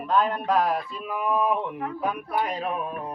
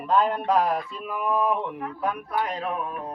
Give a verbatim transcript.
ได้นั้นได้สิโนหุ่นตั้นใจโร